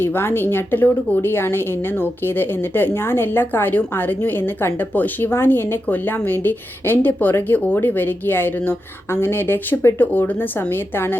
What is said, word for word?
ശിവാനി ഞെട്ടലോട് കൂടിയാണ് എന്നെ നോക്കിയത്. എന്നിട്ട് ഞാൻ എല്ലാ കാര്യവും അറിഞ്ഞു എന്ന് കണ്ടപ്പോൾ ശിവാനി എന്നെ കൊല്ലാൻ വേണ്ടി എൻ്റെ പുറകെ ഓടി വരികയായിരുന്നു. അങ്ങനെ രക്ഷപ്പെട്ടു ഓടുന്ന സമയത്താണ്